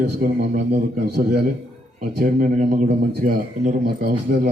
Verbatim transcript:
చేసుకొని మమ్మల్ని అందరూ కన్సిడర్ చేయాలి. మా చైర్మన్ అమ్మ కూడా మంచిగా ఉన్నారు, మా కౌన్సిలర్